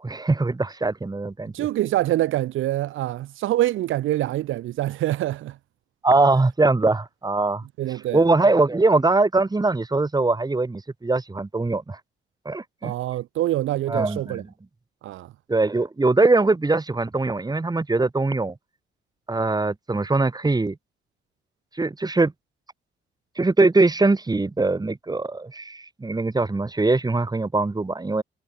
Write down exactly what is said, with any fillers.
会会到夏天的那种感觉。就给夏天的感觉啊，稍微你感觉凉一点，比夏天。哦，这样子啊，哦，对对对。我我还我因为我刚刚刚听到你说的时候，我还以为你是比较喜欢冬泳的。哦，冬泳那有点受不了、嗯、啊。对，有有的人会比较喜欢冬泳，因为他们觉得冬泳，呃，怎么说呢，可以，就就是就是对对身体的那个那个那个叫什么血液循环很有帮助吧，因为